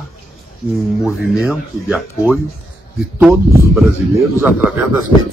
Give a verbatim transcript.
um movimento de apoio de todos os brasileiros através das medidas